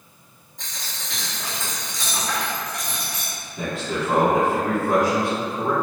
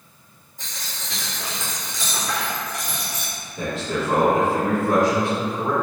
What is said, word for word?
Next, there followed a few reflections of the correct